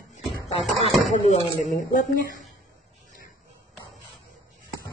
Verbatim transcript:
Và các bạn có đường để mình ướp nhé.